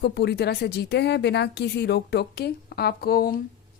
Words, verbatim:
को पूरी तरह से जीते हैं बिना किसी रोक टोक के। आपको